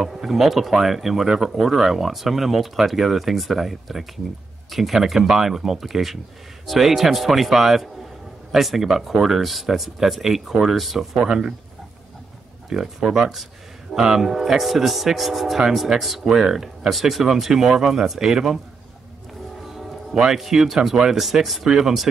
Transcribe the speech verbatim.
I can multiply it in whatever order I want. So I'm going to multiply together things that I that I can can kind of combine with multiplication. So eight times twenty-five, I just think about quarters. That's that's eight quarters, so four hundred. Be like four bucks. Um, x to the sixth times x squared. I have six of them, two more of them, that's eight of them. Y cubed times y to the sixth, three of them, six